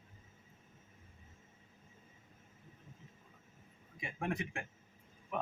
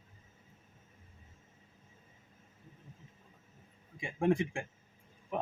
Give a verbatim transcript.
Okay, benefit pay.